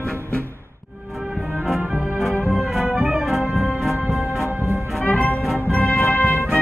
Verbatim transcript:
(no speech)